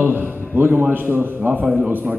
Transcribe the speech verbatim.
Bürgermeister Raphael Osnack.